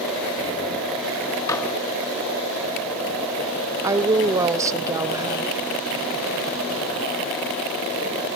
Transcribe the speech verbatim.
I will well, said Galahad.